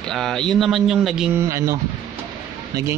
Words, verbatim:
uh, yun naman yung naging ano naging